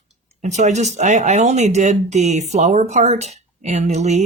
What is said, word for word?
And so I just, I, I only did the flower part and the leaves.